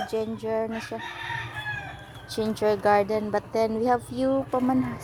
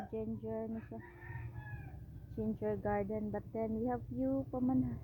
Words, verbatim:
ginger na siya. Ginger garden. But then we have few pa man